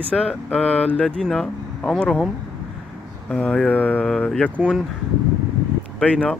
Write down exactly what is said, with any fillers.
النساء الذين عمرهم يكون بين